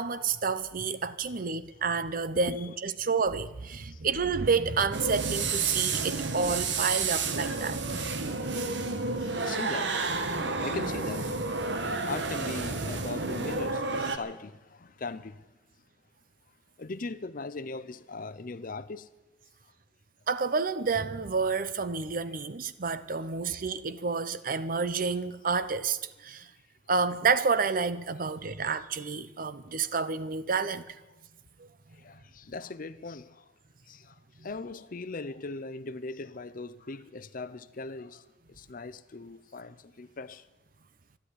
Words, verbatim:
how much stuff we accumulate and uh, then just throw away. It was a bit unsettling to see it all piled up like that. I see that. I can see that. Art can be a powerful mirror of society, can't it? Uh, Did you recognize any of this, uh, any of the artists? A couple of them were familiar names, but uh, mostly it was emerging artists. Um, that's what I liked about it, actually, um, discovering new talent. That's a great point. I always feel a little uh, intimidated by those big established galleries. It's nice to find something fresh.